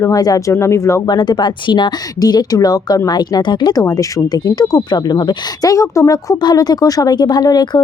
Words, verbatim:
হয়, যার জন্য আমি ব্লগ বানাতে পারছি না ডিরেক্ট ব্লগ, কারণ মাইক না থাকলে তোমাদের শুনতে কিন্তু খুব প্রবলেম হবে। যাই হোক, তোমরা খুব ভালো থেকো, সবাইকে ভালো রেখো।